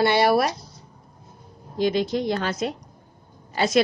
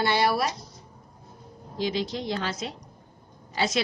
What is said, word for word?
बनाया हुआ है। ये देखिए यहाँ से ऐसे